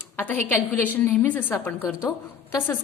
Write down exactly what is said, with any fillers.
आता हे कॅल्क्युलेशन नेहमीच जसं आपण करतो तसंच